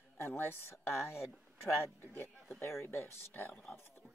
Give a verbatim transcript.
unless I had tried to get the very best out of them.